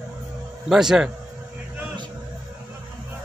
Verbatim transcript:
باشا